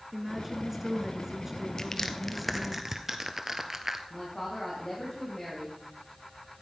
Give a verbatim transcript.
Imagine his delights each day building a new cement. My father ought never to have married.